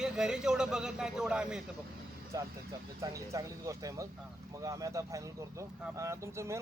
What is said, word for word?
ते घरी जेवढं बघत नाही तेवढं आम्ही इथं बघतो. चालतंय चालतंय चांगली चांगलीच गोष्ट आहे. मग मग आम्ही आता फायनल करतो. तुमचं मेन